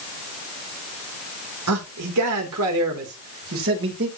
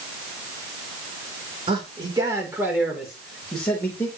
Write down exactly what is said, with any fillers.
Ah, egad, cried Aramis, you set me think